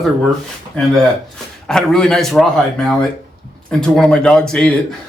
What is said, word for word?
other work, and uh, I had a really nice rawhide mallet until one of my dogs ate it.